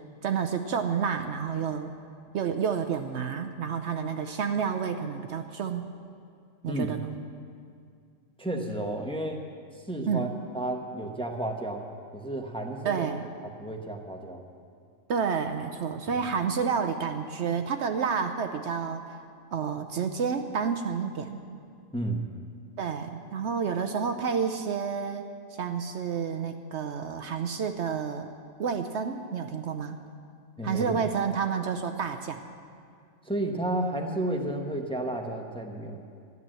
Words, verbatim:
真的是重辣，然后又又又有点麻，然后它的那个香料味可能比较重，你觉得呢？确、嗯、实哦，因为四川它有加花椒，可是韩式它不会加花椒。对，没错，所以韩式料理感觉它的辣会比较呃直接单纯一点。嗯，对，然后有的时候配一些像是那个韩式的味噌，你有听过吗？韩式的味噌他们就说大酱，所以它韩式味噌会加辣椒在里面。